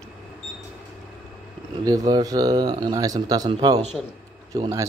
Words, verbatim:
reverse uh, an ice and tasan pow. Chu an ice